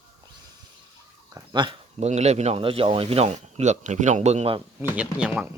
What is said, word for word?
ครับมาเบิ้งกันเลยพี่น้องแล้วจะเอาให้พี่น้องเลือกให้พี่น้องเบิ้งว่ามีเห็ดยังมั่ง